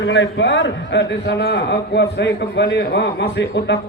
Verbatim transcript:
Melebar di sana kuasai kembali oh, masih otak